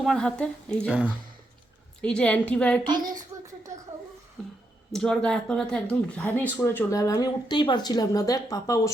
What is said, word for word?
তোমার হাতে এই যে এই যে অ্যান্টিবায়োটিক, জ্বর গায়ে হাত পা ব্যথা একদম ভ্যানিশ করে চলে যাবে। আমি উঠতেই পারছিলাম না, দেখ পাপা